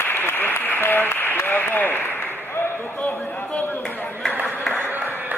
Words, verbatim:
Brawo! Gotowy, gotowy!